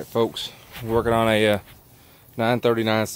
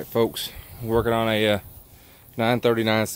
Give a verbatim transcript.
Folks, working on a uh, nine thirty-nine